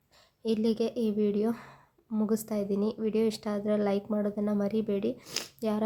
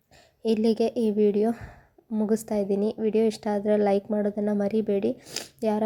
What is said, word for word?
ಇಲ್ಲಿಗೆ ಈ ವಿಡಿಯೋ ಮುಗಿಸ್ತಾ ಇದ್ದೀನಿ. ವಿಡಿಯೋ ಇಷ್ಟ ಆದರೆ ಲೈಕ್ ಮಾಡೋದನ್ನು ಮರಿಬೇಡಿ. ಯಾರ